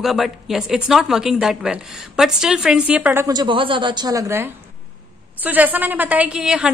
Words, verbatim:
But yes it's not working that well, but still friends ये product मुझे बहुत ज्यादा अच्छा लग रहा है। सो so, जैसा मैंने बताया कि ये